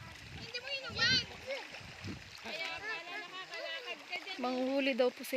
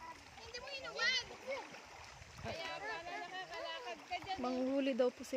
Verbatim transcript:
Manghuli daw po sila.